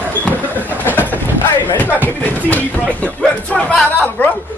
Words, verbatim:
Hey man, you gotta give me that cheese, bro. You got twenty-five dollars, bro.